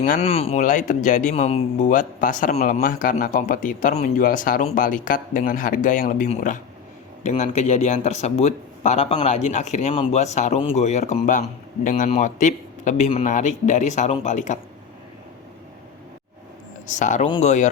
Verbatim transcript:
Dengan mulai terjadi membuat pasar melemah karena kompetitor menjual sarung palikat dengan harga yang lebih murah. Dengan kejadian tersebut, para pengrajin akhirnya membuat sarung goyor kembang dengan motif lebih menarik dari sarung palikat. Sarung goyor